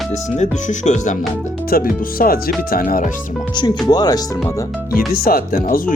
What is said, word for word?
kitlesinde düşüş gözlemlendi. Tabii bu sadece bir tane araştırma. Çünkü bu araştırmada yedi saatten az